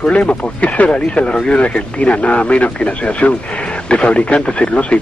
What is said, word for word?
problema, ¿por qué se realiza la reunión en Argentina nada menos que en la Asociación de Fabricantes de Celulosa y